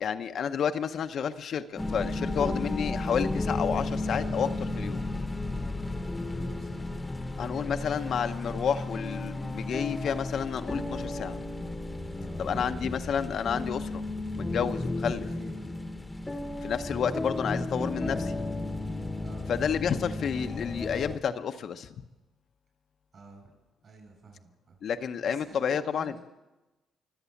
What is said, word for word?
يعني أنا دلوقتي مثلًا شغّال في الشركة، فالشركة واخدة منّي حوالي تسع أو عشر ساعات أو أكتر في اليوم. هنقول مثلًا مع المروح والمجي فيها مثلًا هنقول اتناشر ساعة. طَب أنا عندي مثلًا أنا عندي أسرة، متجوّز ومخلّف. في نفس الوقت برضه أنا عايز أطوّر من نفسي. فده اللي بيحصل في ال الأيام بتاعة الoff بس. آه، أيوه فاهمك، فاهمك. لكن الأيام بس الطبيعية طبعًا ال